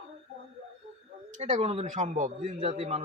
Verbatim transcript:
এটা কোনোদিন সম্ভব? জিন জাতি মানুষ